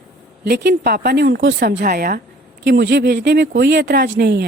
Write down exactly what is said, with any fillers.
लेकिन पापा ने उनको समझाया कि मुझे भेजने में कोई ऐतराज नहीं है।